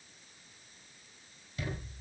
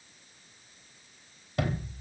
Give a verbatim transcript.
(no speech)